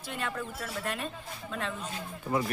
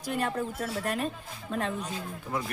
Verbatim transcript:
જોઈને આપણે ઉત્તરાયણ બધાને મનાવવી જોઈએ.